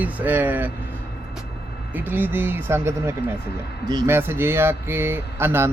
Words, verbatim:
Italy ਦੀ ਸੰਗਤ ਨੂੰ ਇੱਕ ਮੈਸੇਜ ਹੈ ਜੀ ਮੈਸੇਜ ਇਹ ਆ ਕਿ ਆਨੰਦ